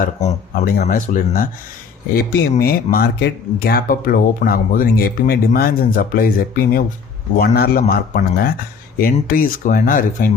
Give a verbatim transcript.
இருக்கும் அப்படிங்கிற மாதிரி சொல்லியிருந்தேன். எப்பயுமே மார்க்கெட் கேப் அப்பில் ஓப்பன் ஆகும்போது நீங்கள் எப்பயுமே டிமாண்ட்ஸ் அண்ட் சப்ளைஸ் எப்பயுமே ஒன் ஹவரில் மார்க் பண்ணுங்கள். என்ட்ரிஸ்க்கு வேணால் ரிஃபைன்